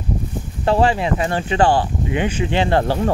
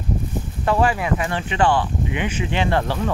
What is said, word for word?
到外面才能知道人世间的冷暖。